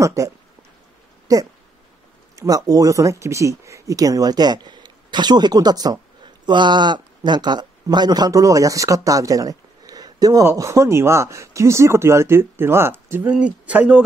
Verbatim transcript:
なって。で、まあ、おおよそね、厳しい意見を言われて、多少凹んだってたの。うわー、なんか、前の担当の方が優しかった、みたいなね。でも、本人は、厳しいこと言われてるっていうのは、自分に才能が